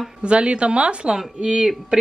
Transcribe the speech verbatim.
залито маслом и